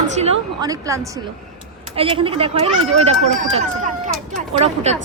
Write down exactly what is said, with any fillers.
ছিল, অনেক প্ল্যান ছিল। এই যে এখান থেকে দেখো, ওই দেখো ওরা ফুটাচ্ছে, ওরা ফুটাচ্ছে।